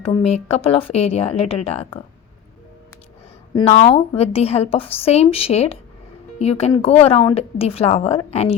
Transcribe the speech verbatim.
to make couple of area little darker. Now with the help of same shade, you can go around the flower and